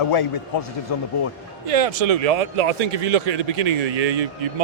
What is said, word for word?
away with positives on the board? Yeah, absolutely. I, I think if you look at the beginning of the year, you, you